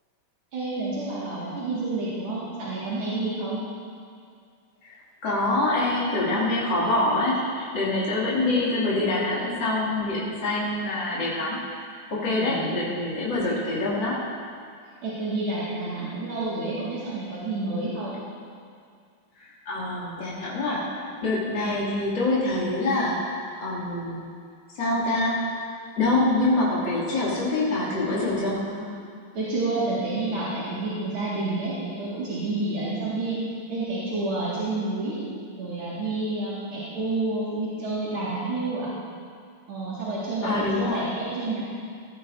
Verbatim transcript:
Ê, lần trước bà bảo bà thích đi du lịch đúng không? Dạo này còn hay đi không? Có, ê, kiểu đam mê khó bỏ ấy. Đợt này tôi vẫn đi, tôi vừa đi Đà Nẵng xong, biển xanh và đẹp lắm. Ok đấy, đợt nghỉ lễ vừa rồi tôi thấy đông lắm. Ê, tôi đi Đà, Đà Nẵng cũng lâu rồi ấy, không biết dạo này có gì mới không? Ờ, Đà Nẵng à, đợt này thì tôi thấy là ờm, sao ta đông nhưng mà có cái chèo súp ấy bà thử bao giờ chưa? Tôi chưa, đợt đấy đi vào tại vì đi cùng gia đình ấy, thì tôi cũng chỉ đi vì đấy, xong đi lên cái chùa ở trên núi, rồi à, đi à, cái khu đi chơi Bà Nà Hills à? Ờ, xong rồi chơi mấy À cái đúng khu đấy, rồi. em chưa nhỉ?